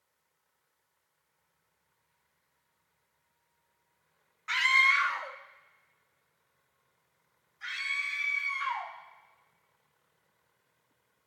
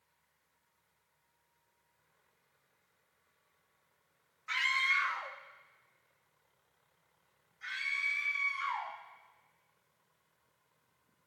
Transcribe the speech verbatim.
(no speech)